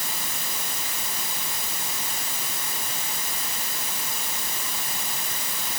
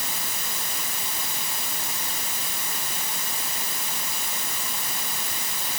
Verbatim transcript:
(no speech)